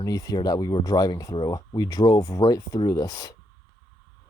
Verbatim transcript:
underneath here that we were driving through. We drove right through this.